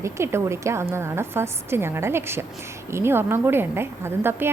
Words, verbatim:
ഇട്ട് കുടിക്കാവുന്നതാണ് ഫസ്റ്റ് ഞങ്ങളുടെ ലക്ഷ്യം. ഇനി ഒരെണ്ണം കൂടി ഉണ്ടേ, അതും തപ്പി